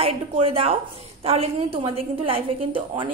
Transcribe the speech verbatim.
subscribe করে দাও, তাহলে কিন্তু তোমাদের কিন্তু লাইফে কিন্তু অনেক